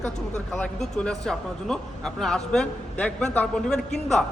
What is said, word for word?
চমৎকার কালার কিন্তু চলে আসছে আপনার জন্য। আপনারা আসবেন, দেখবেন, তারপর নেবেন, কিংবা